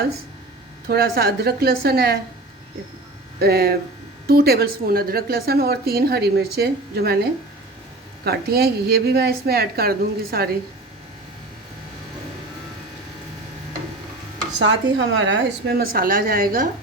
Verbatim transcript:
थोड़ा सा अदरक लहसुन है, टू टेबलस्पून अदरक लहसुन और तीन हरी मिर्चें जो मैंने काटी हैं, ये भी मैं इसमें ऐड कर दूंगी सारी। साथ ही हमारा इसमें मसाला जाएगा